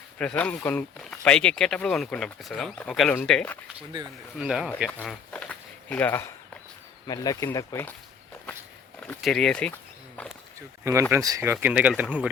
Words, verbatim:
ప్రస్తుతం కొను పైకి ఎక్కేటప్పుడు కొనుక్కుంటాం ప్రస్తుతం ఒకవేళ ఉంటే ఉందా ఓకే. ఇక మెల్ల కిందకి పోయి చెరిగేసి ఇంకొన్ని ఫ్రెండ్స్ ఇక కిందకి వెళ్తున్నాం.